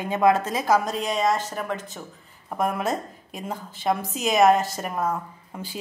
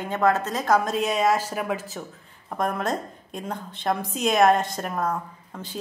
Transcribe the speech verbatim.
കഴിഞ്ഞ പാഠത്തിൽ കമരിയായ അക്ഷരം പഠിച്ചു. അപ്പോൾ നമ്മൾ ഇന്ന് ശംസിയായ അക്ഷരങ്ങളാണ്. ശംസി